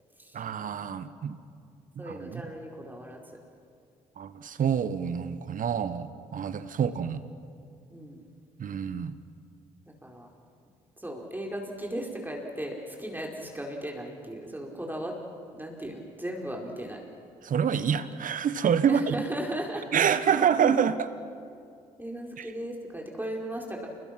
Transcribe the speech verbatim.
ああ、そういうのジャンルにこだわらず。あ、そうなんかな。あ、でもそうかも。うん。うん。だから、そう、映画好きですとか言って、好きなやつしか見てないっていう、そのこだわっ、なんていうの、全部は見てない。それはいいやん。それはいい。映画好きですとか言って、これ見ましたか